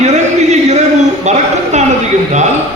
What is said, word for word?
இறைமையை இரவு பரக்கத்தானது என்றால்